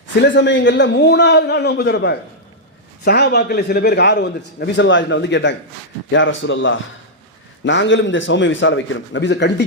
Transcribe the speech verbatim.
சில சமயங்களில் மூணாவது நாள் நோன்பு திறப்பாங்க. சஹாபாக்களில் சில பேருக்கு ஆர்வம் வந்துருச்சு. நபி ஸல்லல்லாஹு அலைஹி வஸல்லம் வந்து கேட்டாங்க, யா ரசூலல்லாஹ், நாங்களும் இந்த சௌம விசால வைக்கிறோம். நபி கண்டி